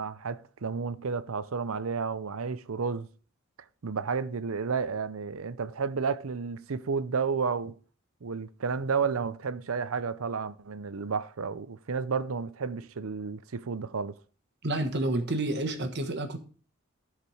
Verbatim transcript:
حتة ليمون كده تعصرهم عليها وعيش ورز. بيبقى حاجات دي اللي رايقة. يعني انت بتحب الاكل السي فود ده و- والكلام ده، ولا ما بتحبش اي حاجة طالعة من البحر؟ او في ناس برضو ما بتحبش السي فود ده خالص. لا انت لو قلت لي عيش ايه في الاكل،